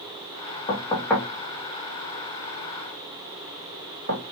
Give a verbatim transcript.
(no speech)